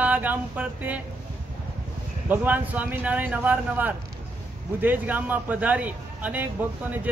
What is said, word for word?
આ ગામ પ્રત્યે ભગવાન સ્વામિનારાયણ અવારનવાર બુધેજ ગામમાં પધારી અનેક ભક્તોને જે